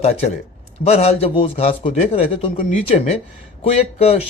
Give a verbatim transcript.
पता चले। बहरहाल जब वो उस घास को देख रहे थे तो उनको नीचे में कोई एक